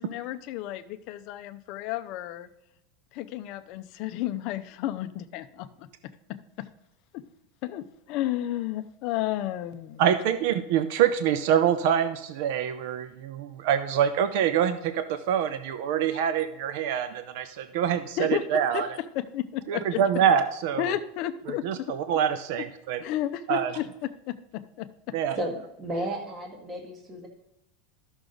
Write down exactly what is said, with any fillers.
Never too late, because I am forever picking up and setting my phone down. um, I think you've, you've tricked me several times today where you, I was like, okay, go ahead and pick up the phone, and you already had it in your hand, and then I said, go ahead and set it down. You haven't done that, so we're just a little out of sync, but uh, yeah. So may I add maybe, Susan,